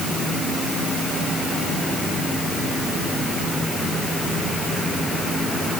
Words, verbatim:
(no speech)